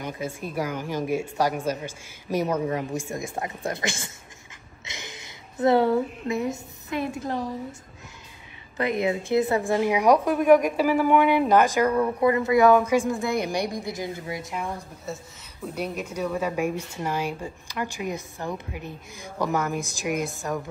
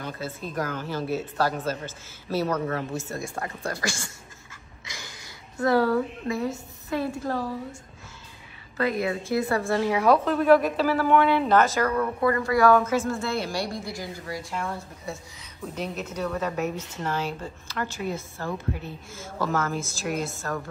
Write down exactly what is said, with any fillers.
because he grown, he don't get stocking stuffers. Me and Morgan grown, but we still get stocking stuffers. So there's Santa Claus. But yeah, the kids stuff is in here. Hopefully we go get them in the morning. Not sure we're recording for y'all on Christmas Day. It may be the gingerbread challenge because we didn't get to do it with our babies tonight. But our tree is so pretty. Well, Mommy's tree is so pretty.